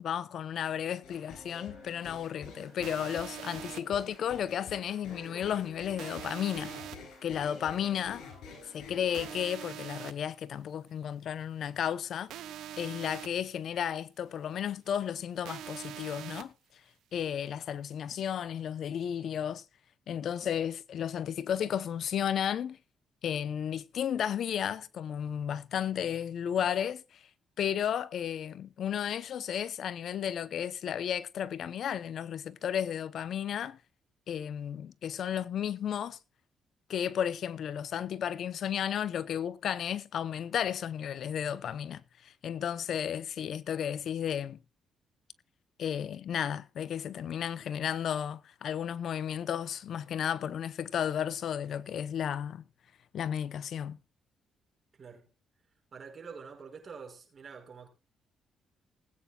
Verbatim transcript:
vamos con una breve explicación, pero no aburrirte. Pero los antipsicóticos lo que hacen es disminuir los niveles de dopamina, que la dopamina se cree que, porque la realidad es que tampoco es que encontraron una causa, es la que genera esto, por lo menos todos los síntomas positivos, ¿no? Eh, las alucinaciones, los delirios. Entonces los antipsicóticos funcionan en distintas vías, como en bastantes lugares, pero eh, uno de ellos es a nivel de lo que es la vía extrapiramidal, en los receptores de dopamina, eh, que son los mismos que, por ejemplo, los antiparkinsonianos lo que buscan es aumentar esos niveles de dopamina. Entonces, sí, esto que decís de, eh, nada, de que se terminan generando algunos movimientos más que nada por un efecto adverso de lo que es la, la medicación. Claro. Ahora, qué loco, ¿no? Porque estos, mira, como